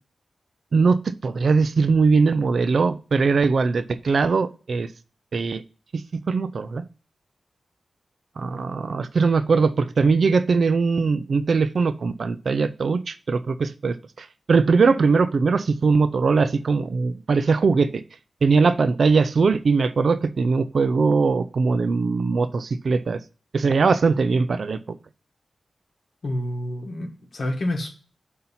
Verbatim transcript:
No te podría decir muy bien el modelo, pero era igual de teclado. Este, sí, sí, fue el Motorola. Ah, es que no me acuerdo, porque también llegué a tener un, un teléfono con pantalla touch, pero creo que se fue después. Pero el primero, primero, primero sí fue un Motorola, así como parecía juguete. Tenía la pantalla azul y me acuerdo que tenía un juego como de motocicletas, que se veía bastante bien para la época. Uh, ¿sabes qué me,